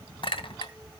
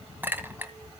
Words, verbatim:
(no speech)